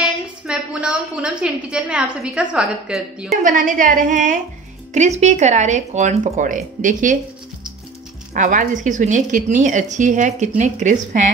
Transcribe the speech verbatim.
Friends, मैं Poonam Poonam Sen kitchen में आप सभी का स्वागत करती हूँ। हम बनाने जा रहे हैं क्रिस्पी करारे कॉर्न पकौड़े। देखिए आवाज़ इसकी सुनिए कितनी अच्छी है, कितने क्रिस्प हैं।